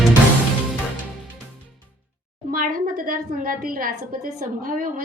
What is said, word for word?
माढा मतदारसंघातील रासपचे संभाव्य